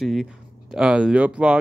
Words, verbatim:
the uh, leopard